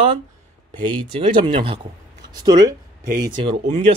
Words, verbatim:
베이징을 점령하고 수도를 베이징으로 옮겼습니다.